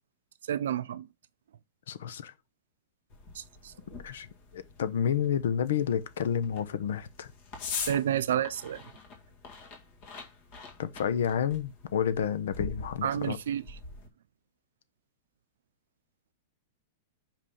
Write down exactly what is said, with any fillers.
سيدنا محمد. صلى الله عليه وسلم. ماشي. طب مين النبي اللي اتكلم وهو في المهد؟ سيدنا عيسى عليه السلام. طب في أي عام ولد النبي محمد صلى عام الله عليه وسلم؟ الفيل.